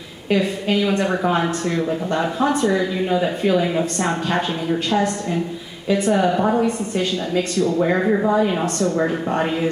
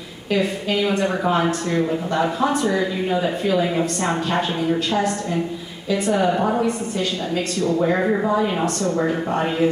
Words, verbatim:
If anyone's ever gone to like a loud concert, you know that feeling of sound catching in your chest, and it's a bodily sensation that makes you aware of your body and also where your body is.